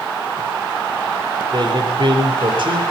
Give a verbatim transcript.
There's a pin for two.